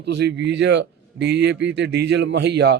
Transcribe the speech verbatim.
ਤੁਸੀਂ ਬੀਜ D A ਪੀ ਤੇ ਡੀਜ਼ਲ ਮੁਹੱਈਆ